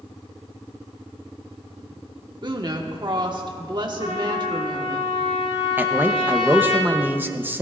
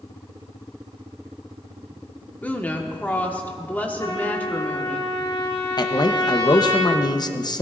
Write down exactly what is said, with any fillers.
Una crossed blessed matrimony. At length I rose from my knees and said,